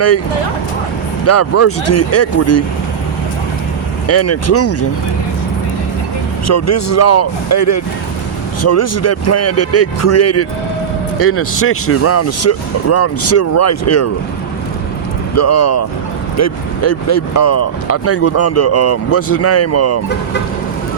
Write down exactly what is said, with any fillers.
diversity, equity, and inclusion. So this is all, hey, that, so this is that plan that they created in the sixties, around the around the civil rights era. The uh, they they they uh, I think it was under um, what's his name? Um,